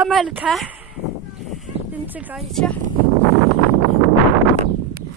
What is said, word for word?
Amelkę, więc czekajcie.